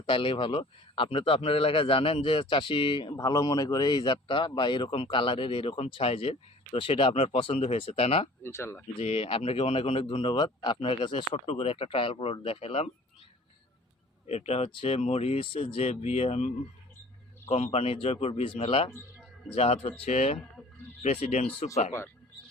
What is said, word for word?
তাইলেই ভালো। আপনি তো আপনার এলাকায় জানেন যে চাষি ভালো মনে করে এই জাতটা বা এরকম কালারের এরকম সাইজের, তো সেটা আপনার পছন্দ হয়েছে তাই না? ইনশাআল্লাহ। জি, আপনাকে অনেক অনেক ধন্যবাদ। আপনার কাছে ছোট্ট করে একটা ট্রায়াল প্লট দেখালাম। এটা হচ্ছে মরিচ যে বিএম কোম্পানির জয়পুর বীজ মেলা, জাত হচ্ছে প্রেসিডেন্ট সুপার।